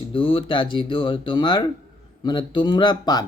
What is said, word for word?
দু তাজিদু, তোমার মানে তোমরা পাবে।